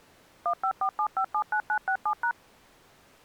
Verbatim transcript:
(no speech)